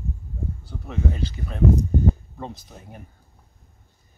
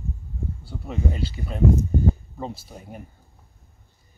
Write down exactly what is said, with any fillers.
Så prøver jeg å elske frem blomsterengen.